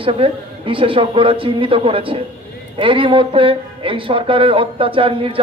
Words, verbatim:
হিসেবে বিশেষজ্ঞরা চিহ্নিত করেছে। এরই মধ্যে এই সরকারের অত্যাচার নির্যাতন